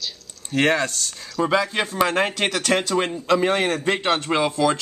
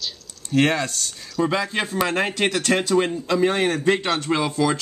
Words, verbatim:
Yes, we're back here for my nineteenth attempt to win a million at Big Don's Wheel of Fortune.